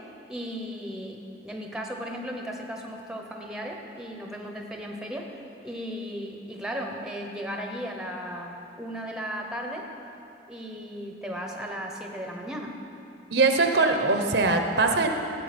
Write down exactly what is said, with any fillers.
y en mi caso, por ejemplo, en mi caseta somos todos familiares y nos vemos de feria en feria y, y claro, eh, llegar allí a la una de la tarde y te vas a las siete de la mañana. Y eso es con, o sea, pasa